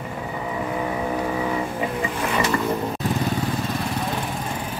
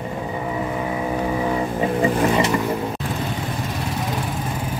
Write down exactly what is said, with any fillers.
(no speech)